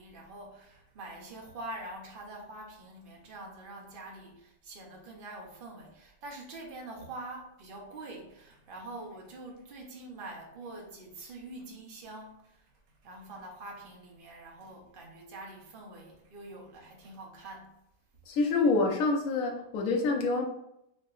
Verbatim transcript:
然后买一些花，然后插在花瓶里面，这样子让家里显得更加有氛围。但是这边的花比较贵，然后我就最近买过几次郁金香，然后放到花瓶里面，然后感觉家里氛围又有了，还挺好看的。其实我上次我对象给我